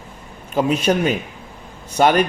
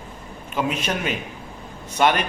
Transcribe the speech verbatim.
commission में सारे